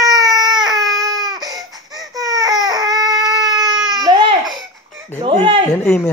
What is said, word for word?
Lên, đổ đi. Đến im